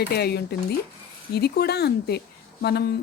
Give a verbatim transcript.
అయి ఉంటుంది. ఇది కూడా అంతే. మనం